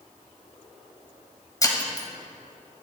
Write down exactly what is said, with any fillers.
(no speech)